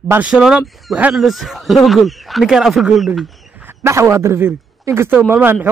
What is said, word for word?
Barcelona waxay dhalisay laba gool ninkan afar gool dhali dhax waa darfeer inkastoo maalmahan